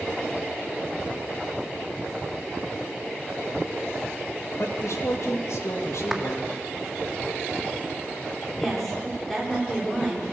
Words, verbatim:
But is fortune still possible? Yes, definitely blind.